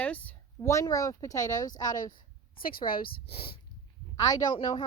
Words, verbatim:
One row of potatoes out of six rows. I don't know how